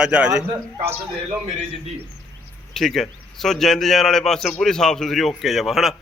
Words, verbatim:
ਜਾ ਜੇ ਕੱਦ ਦੇ ਲਓ ਮੇਰੇ ਜਿੱਡੀ ਠੀਕ ਹੈ। ਸੋ ਜਿੰਦ ਜਾਨ ਵਾਲੇ ਪਾਸੇ ਪੂਰੀ ਸਾਫ ਸੁਥਰੀ ਓਕੇ ਜਾਵਾ ਹਨਾ।